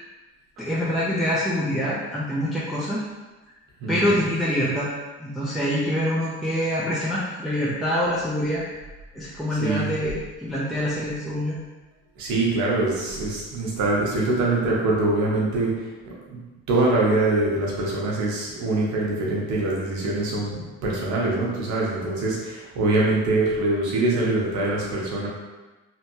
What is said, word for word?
Es verdad que te da seguridad ante muchas cosas, pero te quita libertad. Entonces hay que ver uno que aprecia más, la libertad o la seguridad. Ese es como el sí. debate que plantea la serie, según yo. Sí, claro, es, es, está, estoy totalmente de acuerdo. Obviamente, toda la vida de, de las personas es única y diferente y las decisiones son personales, ¿no? Tú sabes, entonces, obviamente, reducir esa libertad de las personas